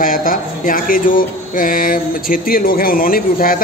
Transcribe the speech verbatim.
उठाया था, यहाँ के जो क्षेत्रीय लोग हैं उन्होंने भी उठाया था।